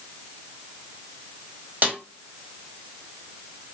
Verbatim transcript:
(no speech)